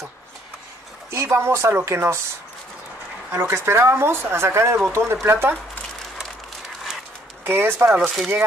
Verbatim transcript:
Perfecto. Y vamos a lo que nos... a lo que esperábamos, a sacar el botón de plata, que es para los que llegan